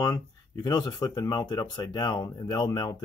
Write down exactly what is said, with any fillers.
on. You can also flip and mount it upside down, and they'll mount